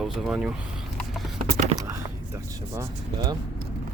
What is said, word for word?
pauzowaniu. I tak trzeba. Ja.